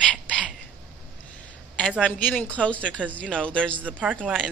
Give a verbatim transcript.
As I'm getting closer, because, you know, there's the parking lot and